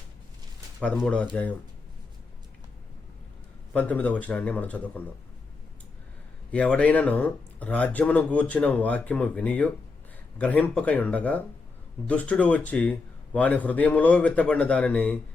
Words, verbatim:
పదమూడవ అధ్యాయం పంతొమ్మిదవ వచనాన్ని మనం చదువుకుందాం. ఎవడైనను రాజ్యమును గూర్చిన వాక్యము వినియు గ్రహింపక ఉండగా దుష్టుడు వచ్చి వాని హృదయములో విత్తబడిన దానిని